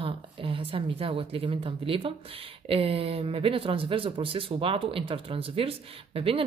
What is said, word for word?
هسمي دوت ليجامنتم فيليفم. ما بين الترانسفيرس بروسيس وبعضه انتر ترانسفيرس، ما بين